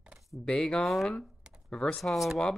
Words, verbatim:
Bagon, Reverse Hollow Wobbuffet.